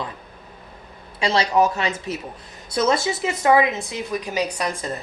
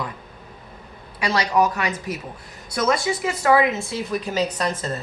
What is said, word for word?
and like all kinds of people. So let's just get started and see if we can make sense of this.